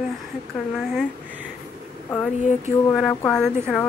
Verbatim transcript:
करना है। और ये क्यूब वगैरह आपको आधा दिख रहा हो